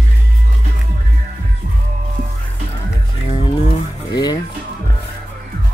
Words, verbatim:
Yeah.